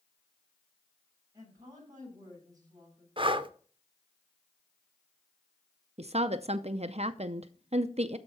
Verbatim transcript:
He saw that something had happened and that the